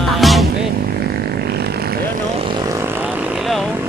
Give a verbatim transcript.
Okay. Ayan o. Daming ilaw.